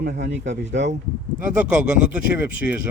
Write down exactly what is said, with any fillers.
Mechanika byś dał? No do kogo? No do ciebie przyjeżdżam.